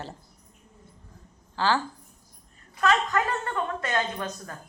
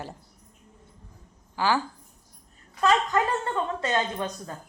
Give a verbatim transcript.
हा काय खायलाच नको म्हणताय अजिबात सुद्धा.